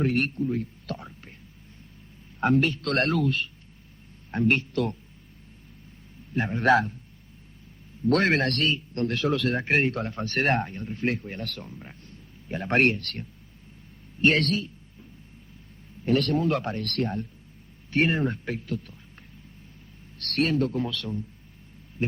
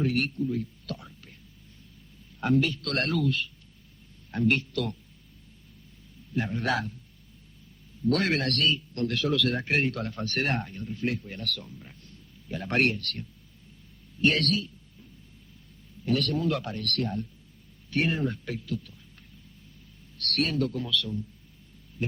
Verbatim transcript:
ridículo y torpe. Han visto la luz, han visto la verdad, vuelven allí donde solo se da crédito a la falsedad y al reflejo y a la sombra y a la apariencia, y allí, en ese mundo aparencial, tienen un aspecto torpe, siendo como son,